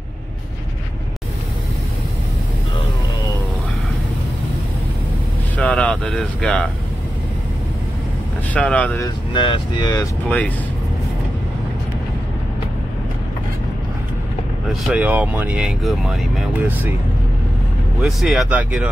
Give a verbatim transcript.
Shout out to this guy. And shout out to this nasty ass place. Let's say all money ain't good money, man. We'll see. We'll see after I get up.